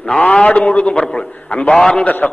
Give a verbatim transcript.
நாடு முழுதும் பரப்பணும். அன்பார்ந்த